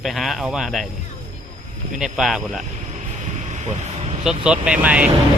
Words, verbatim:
ไปหาเอามาได้อยู่ในป่าพุ่นละพุ่นสดๆใหม่ๆ